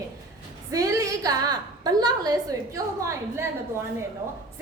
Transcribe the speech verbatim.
ဈေးလေးကဘလောက်လဲဆိုရင်ပြောသွားရင်လက်မသွားနဲ့နော်